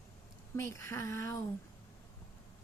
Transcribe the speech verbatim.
Make how